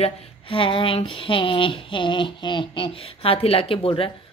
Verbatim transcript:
hang हैं हैं हैं हैं हाथ हिला के बोल रहा है